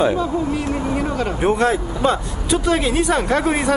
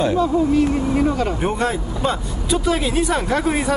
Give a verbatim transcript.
スマホ見ながら。了解。まあちょっとだけにさん確認させて